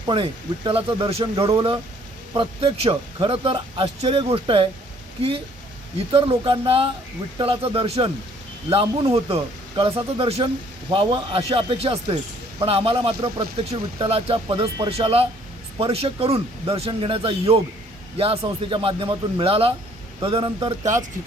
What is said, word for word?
पणे विठ्ठलाचं दर्शन घडवलं प्रत्यक्ष। खरं तर आश्चर्य गोष्ट आहे की इतर लोकांना विठ्ठलाचं दर्शन लांबून होतं, कळसाचं दर्शन व्हावं अशी अपेक्षा असते, पण आम्हाला मात्र प्रत्यक्ष विठ्ठलाच्या पदस्पर्शाला स्पर्श करून दर्शन घेण्याचा योग या संस्थेच्या माध्यमातून मिळाला। तदनंतर त्याच